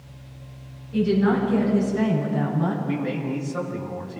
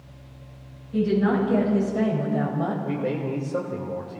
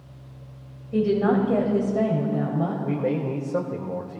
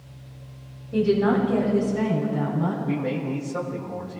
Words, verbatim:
He did not get his fame without money. We may need something more to